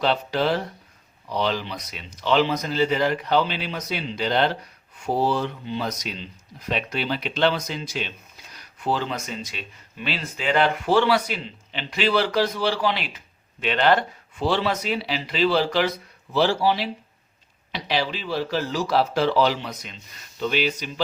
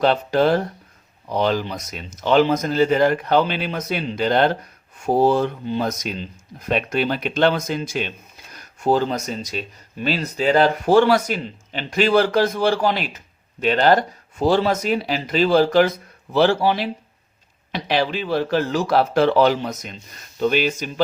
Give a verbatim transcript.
after all machine. All machine એટલે there are how many machine? There are four machine. ફેક્ટરીમાં કેટલા machine છે? four machine છે. Means there are four machine and three workers work on it. There are four machine and three workers work on it and every worker look after all machine. તો હવે simple